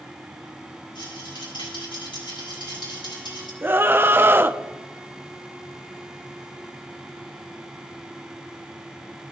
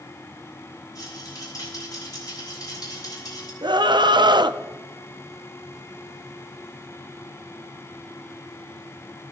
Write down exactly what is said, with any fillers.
Ah!